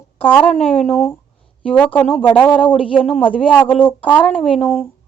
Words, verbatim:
ಕಾರಣವೇನು? ಯುವಕನು ಬಡವರ ಹುಡುಗಿಯನ್ನು ಮದುವೆಯಾಗಲು ಕಾರಣವೇನು?